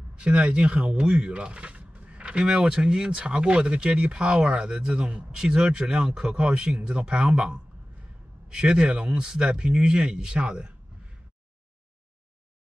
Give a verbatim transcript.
现在已经很无语了，因为我曾经查过这个 J D Power 的这种汽车质量可靠性这种排行榜，雪铁龙是在平均线以下的。